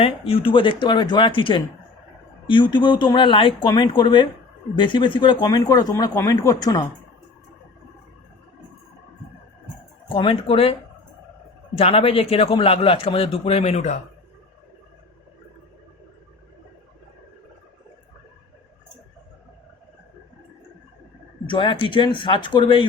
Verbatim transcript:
ইউটিউবে দেখতে পারবে জয়া কিচেন। ইউটিউবেও তোমরা লাইক কমেন্ট করবে, বেশি বেশি করে কমেন্ট করো, তোমরা কমেন্ট করছো না। কমেন্ট করে জানাবে যে কীরকম লাগলো আজকে আমাদের দুপুরের মেনুটা। জয়া কিচেন সার্চ করবে